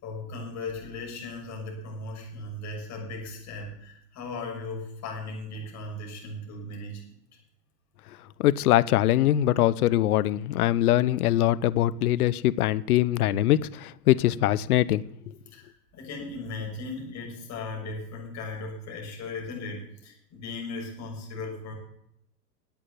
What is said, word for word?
Oh, congratulations on the promotion. That's a big step. How are you finding the transition to management? It's like challenging but also rewarding. I am learning a lot about leadership and team dynamics, which is fascinating. I can imagine it's a different kind of pressure, isn't it? Being responsible for.